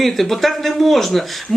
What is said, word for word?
Бо так не можна.